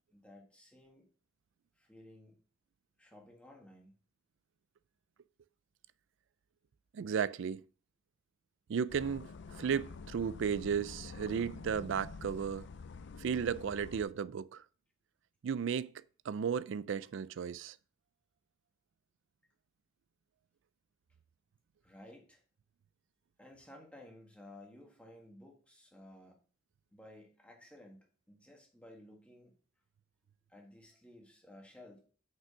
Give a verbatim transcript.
that same feeling shopping online. Exactly. You can flip through pages, read the back cover, feel the quality of the book. You make a more intentional choice. Right? And sometimes uh, you find books uh, by accident just by looking at the sleeves uh, shelf.